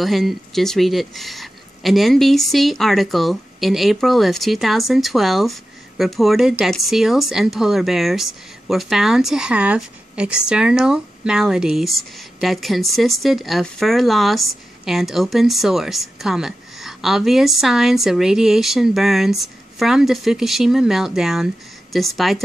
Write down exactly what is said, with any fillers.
Go ahead and just read it. An N B C article in April of two thousand twelve reported that seals and polar bears were found to have external maladies that consisted of fur loss and open sores, comma, obvious signs of radiation burns from the Fukushima meltdown, despite the